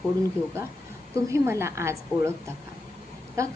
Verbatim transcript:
फोडून घेऊ का? तुम्ही मला आज ओळखता का? का